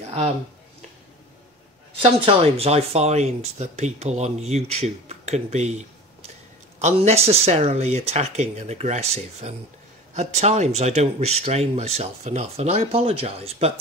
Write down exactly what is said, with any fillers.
Um, sometimes I find that people on YouTube can be unnecessarily attacking and aggressive, and at times I don't restrain myself enough, and I apologise, but